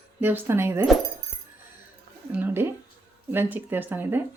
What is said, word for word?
ದೇವಸ್ಥಾನ ಇದೆ ನೋಡಿ, ಲಂಚಿಕ್ ದೇವಸ್ಥಾನ ಇದೆ.